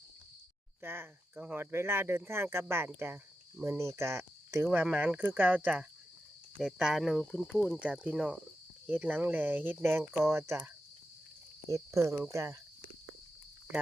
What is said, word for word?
จ้าก็หอดเวลาเดินทางกลับบ้านจ้ะมื้อนี้ก็ถือว่าหมานคือเก่าจ้ะได้ตาหนึ่งพูนๆจ้ะพี่น้องเฮ็ดหลังแหล่เฮ็ดแดงกอจ้ะเฮ็ดเพิงจ้ะ